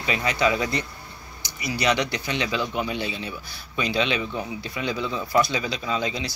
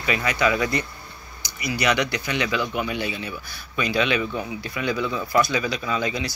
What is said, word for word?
कहीं high तारगदी India the different level of government लेगनेबा को India level different level first level कना लेगनी